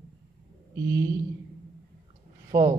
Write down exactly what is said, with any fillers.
E four.